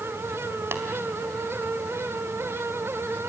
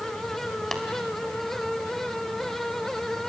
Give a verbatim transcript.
(no speech)